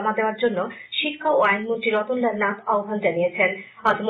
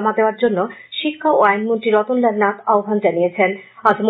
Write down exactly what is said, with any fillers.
জমা দেওয়ার জন্য শিক্ষা ও আইনমন্ত্রী রতনলাল নাথ আহ্বান জানিয়েছেন। আজ